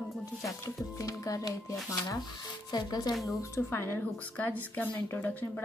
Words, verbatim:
मुझे chapter fifteen कर रहे थे हमारा circles and loops to final hooks का, जिसका हमने इंट्रोडक्शन पढ़ा